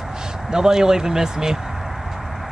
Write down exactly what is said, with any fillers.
Nobody will even miss me.